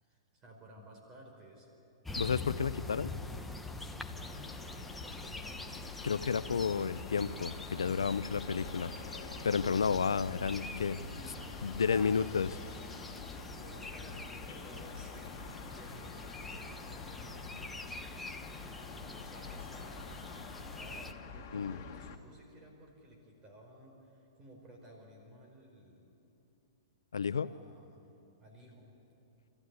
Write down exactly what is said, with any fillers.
O sea, por ambas partes. ¿No sabes por qué la quitaron? Creo que era por el tiempo, que ya duraba mucho la película. Pero en una bobada, eran que diez minutos. No sé si era porque le quitaban como protagonismo al, ¿Al hijo? al hijo.